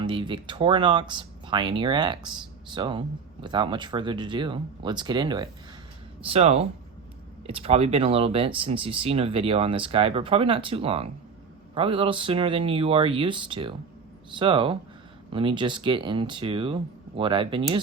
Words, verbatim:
the Victorinox Pioneer X. So without much further ado, let's get into it. So it's probably been a little bit since you've seen a video on this guy, but probably not too long. Probably a little sooner than you are used to. So let me just get into what I've been using.